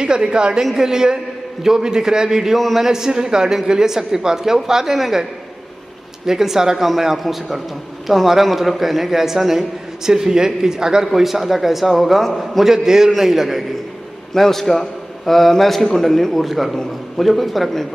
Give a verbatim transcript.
का रिकॉर्डिंग के लिए जो भी दिख रहा है वीडियो में, मैंने सिर्फ रिकॉर्डिंग के लिए शक्तिपात किया, वो फायदे में गए, लेकिन सारा काम मैं आँखों से करता हूँ। तो हमारा मतलब कहने का ऐसा नहीं, सिर्फ ये कि अगर कोई साधक ऐसा होगा, मुझे देर नहीं लगेगी, मैं उसका आ, मैं उसकी कुंडलिनी ऊर्ज कर दूँगा, मुझे कोई फ़र्क नहीं पड़ेगा।